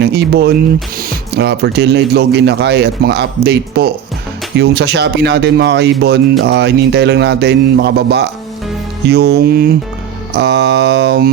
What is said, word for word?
ng ibon, uh, fertile na itlog, inakay at mga update po. Yung sa Shopee natin mga kaibon, uh, hinihintay lang natin makababa yung um,